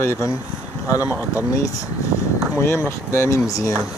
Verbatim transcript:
تقريبا على ما اظنيت. المهم راه خدامين مزيان.